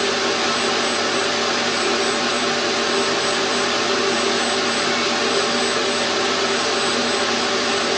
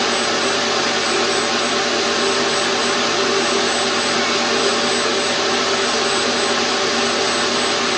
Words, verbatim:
(no speech)